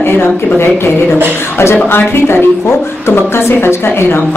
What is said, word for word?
एहराम के बगैर ठहरे रहो और जब आठवीं तारीख हो तो मक्का से हज का एहराम